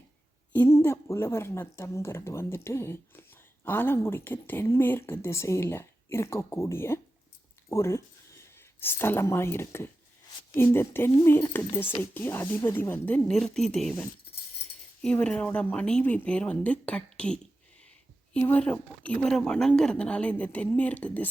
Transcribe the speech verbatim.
இந்த புலவர் நத்தம்ங்கிறது வந்துட்டு ஆலங்குடிக்கு தென்மேற்கு திசையில் இருக்கக்கூடிய ஒரு ஸ்தலமாக இருக்குது. இந்த தென்மேற்கு திசைக்கு அதிபதி வந்து நிருதி தேவன். இவரோட மனைவி பேர் வந்து கட்கி. இவர் இவரை வணங்கிறதுனால இந்த தென்மேற்கு திசை